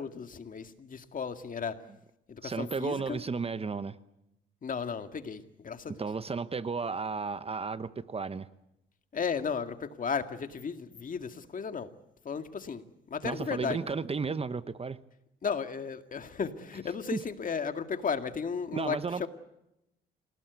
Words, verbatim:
outros, assim, mas de escola, assim, era educação Você não pegou física. O novo ensino médio, não, né? Não, não, não peguei, graças a Deus. Então você não pegou a, a agropecuária, né? É, não, agropecuária, projeto de vida, essas coisas não. Tô falando, tipo assim, matéria Nossa, de verdade. Nossa, eu falei brincando, tem mesmo agropecuária? Não, é, eu não sei se é agropecuária, mas tem um... Não, mas eu não... Chama...